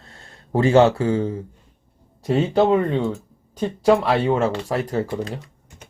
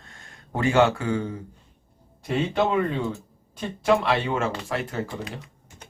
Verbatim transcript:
우리가 그 제이더블유티 닷 아이오라고 사이트가 있거든요.